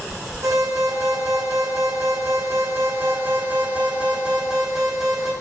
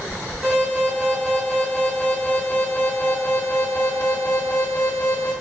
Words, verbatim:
(no speech)